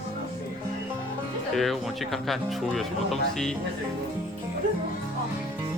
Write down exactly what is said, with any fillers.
OK， 我们去看看厨有什么东西。